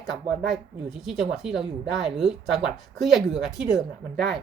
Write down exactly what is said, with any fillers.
กลับวันได้อยู่ที่ที่จังหวัดที่เราอยู่ได้หรือจังหวัดคืออยากอยู่กับที่เดิมน่ะมันได้